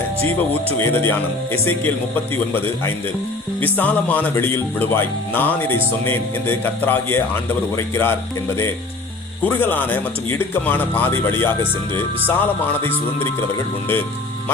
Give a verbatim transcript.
ஜீவ ஊற்று வேத தியானம் எசேக்கியேல் முப்பத்தி ஒன்பது ஐந்து. விசாலமான வெளியில் விடுவாய், நான் இதை சொன்னேன் என்று கர்த்தராகிய ஆண்டவர் உரைக்கிறார் என்பதே. குறுகலான மற்றும் இடுக்கமான பாதை வழியாக சென்று விசாலமானதை சுதந்திரிக்கிறவர்கள் உண்டு.